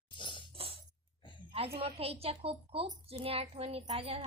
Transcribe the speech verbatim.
आज मोठ्या इच्छा खूप खूप जुन्या आठवणी ताज्या